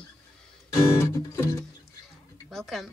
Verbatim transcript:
Welcome.